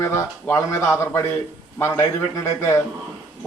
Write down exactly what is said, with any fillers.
మీద వాళ్ళ మీద ఆధారపడి మన డైరీ పెట్టినట్టయితే